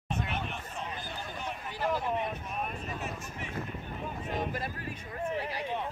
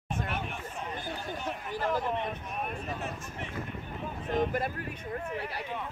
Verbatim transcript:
So, but I'm really short, so like I can